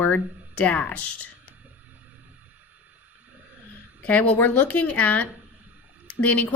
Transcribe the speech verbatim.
or dashed. Okay, well, we're looking at the inequality.